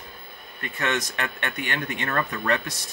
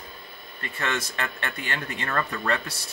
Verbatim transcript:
because at, at the end of the interrupt, the rep is